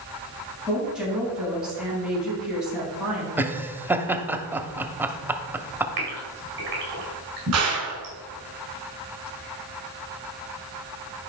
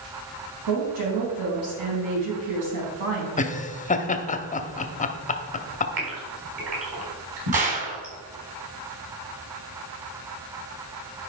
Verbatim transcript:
Hope General Phillips and Major Pierce have a final.